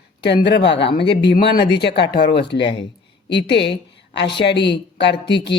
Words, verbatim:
चंद्रभागा म्हणजे भीमा नदीच्या काठावर वसले आहे. इथे आषाढी, कार्तिकी